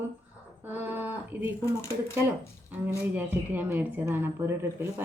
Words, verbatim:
ഇത് ഇപ്പോൾ മൊക്കെടുക്കലോ അങ്ങനെ വിചാരിച്ചിട്ട് ഞാൻ മേടിച്ചതാണ്. അപ്പോൾ ഒരു ട്രിപ്പിൽ